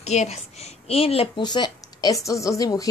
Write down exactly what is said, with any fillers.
quieras. Y le puse estos dos dibujitos